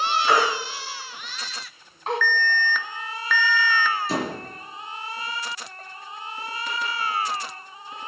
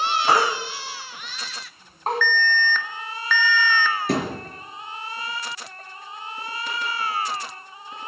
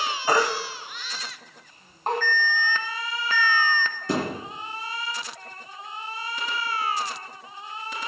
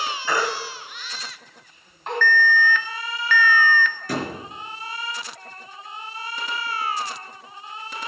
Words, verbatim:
(no speech)